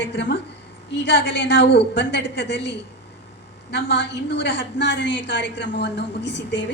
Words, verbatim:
ಕಾರ್ಯಕ್ರಮ. ಈಗಾಗಲೇ ನಾವು ಬಂದಡ್ಕದಲ್ಲಿ ನಮ್ಮ ಇನ್ನೂರ ಹದಿನಾರನೇ ಕಾರ್ಯಕ್ರಮವನ್ನು ಮುಗಿಸಿದ್ದೇವೆ.